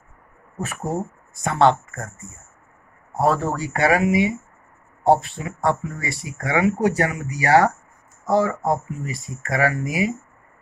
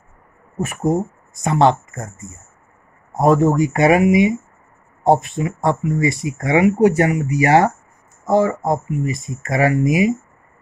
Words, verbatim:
उसको समाप्त कर दिया। औद्योगिकरण ने औपनिवेशीकरण को जन्म दिया और औपनिवेशीकरण ने